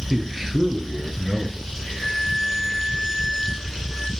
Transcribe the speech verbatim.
It truly is noble.